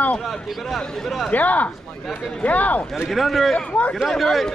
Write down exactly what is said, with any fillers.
Keep it up, keep it up. Yeah. Yeah. Gotta get under it. Get under it.